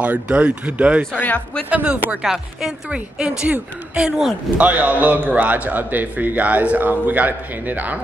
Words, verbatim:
our day today. Starting off with a move workout in three, in two, and one. Oh, y'all, a little garage update for you guys. Um, we got it painted. I don't know